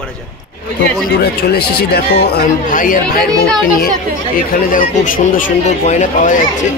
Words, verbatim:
তো বন্ধুরা চলে এসেছি দেখো ভাই আর ভাইয়ের বউকে নিয়ে। এখানে দেখো খুব সুন্দর সুন্দর গয়না পাওয়া যাচ্ছে।